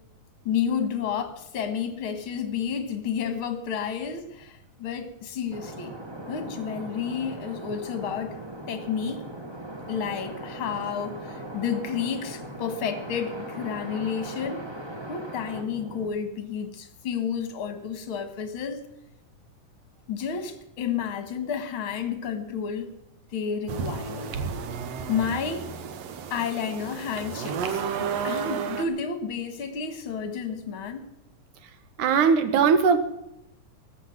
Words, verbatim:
New drops, semi precious beads, D F a prize. But seriously, no, jewelry is also about technique, like how the Greeks perfected granulation. No, tiny gold beads fused onto surfaces. Just imagine the hand control they required. My eyeliner handshakes. Dude, they were basically surgeons, man. And don't for